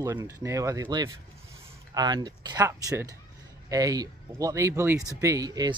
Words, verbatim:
near where they live, and captured a what they believe to be is